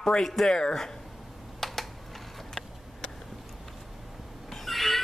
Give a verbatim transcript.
right there.